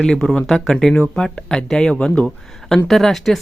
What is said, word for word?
ಇಲ್ಲಿ ಬರುವಂತಹ continue part ಅಧ್ಯಾಯ ಒಂದು ಅಂತಾರಾಷ್ಟ್ರೀಯ